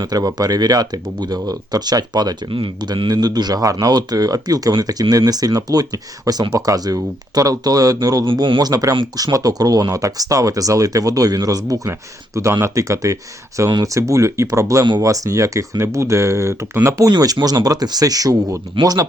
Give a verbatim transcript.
треба перевіряти, бо буде торчать, падати, ну, буде не, не дуже гарно. А от опілки, вони такі не, не сильно плотні. Ось вам показую. Туалетний рулон можна прям шматок рулону так вставити, залити водою, він розбухне, туди натикати зелену цибулю і проблем у вас ніяких не буде. Тобто наповнювач можна брати все, що угодно. Можна